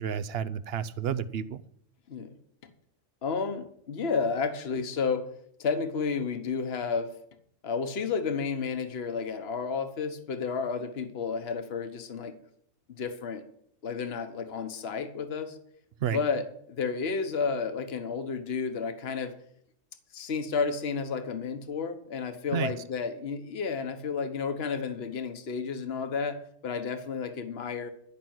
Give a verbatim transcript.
or has had in the past with other people? Yeah. Um, yeah, actually, so technically we do have uh, well, she's like the main manager like at our office, but there are other people ahead of her just in like different like they're not like on site with us. Right. But there is uh like an older dude that I kind of seen started seeing as like a mentor, and I feel like Nice. that y- yeah, and I feel like you know we're kind of in the beginning stages and all that, but I definitely like admire